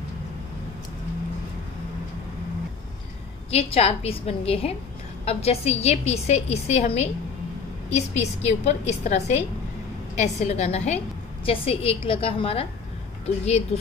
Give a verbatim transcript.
ये चार पीस बन गए हैं। अब जैसे ये पीस है, इसे हमें इस पीस के ऊपर इस तरह से ऐसे लगाना है। जैसे एक लगा हमारा, तो ये दूसरा